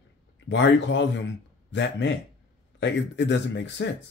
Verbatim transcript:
Why are you calling him that man? Like, it, it doesn't make sense.